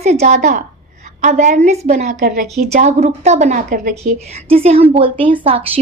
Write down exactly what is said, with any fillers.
से ज़्यादा अवेयरनेस बनाकर रखिए, जागरूकता बनाकर रखिए, जिसे हम बोलते हैं साक्षी